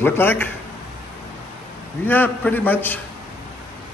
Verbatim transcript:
Look like? Yeah, pretty much.